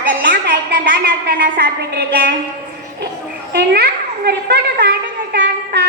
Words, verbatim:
அதெல்லாம் கரெக்டா தான் டாக்டர் நான் சாப்பிட்டு இருக்கேன். என்ன உங்க ரிப்போர்ட்டை காட்டுங்க சார்.